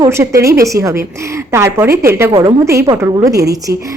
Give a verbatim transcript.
সর্ষের তেলেই বেশি হবে। তারপরে তেলটা গরম হতেই পটলগুলো দিয়ে দিচ্ছি।